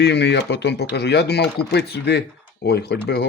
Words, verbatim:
Я потім покажу. Я думав купити сюди, ой, хоч би